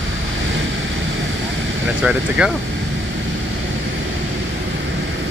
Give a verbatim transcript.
And it's ready to go.